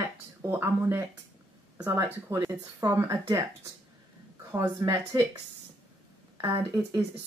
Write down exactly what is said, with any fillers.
or Amunet, as I like to call it. It's from Adept Cosmetics, and it is